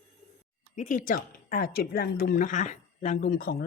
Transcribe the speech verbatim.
วิธีเจาะจุดรังดุมนะคะรังดุมของ